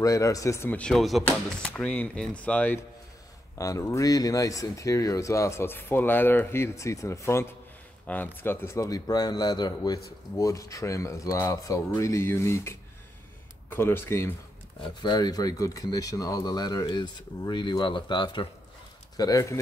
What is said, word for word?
radar system. It shows up on the screen inside, and really nice interior as well. So it's full leather, heated seats in the front, and it's got this lovely brown leather with wood trim as well. So really unique colour scheme. Uh, very very good condition. All the leather is really well looked after. It's got air conditioning.